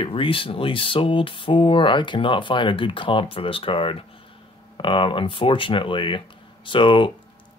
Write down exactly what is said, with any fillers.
It recently sold for, I cannot find a good comp for this card, um, unfortunately. So